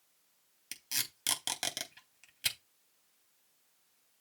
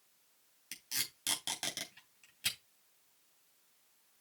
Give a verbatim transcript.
(no speech)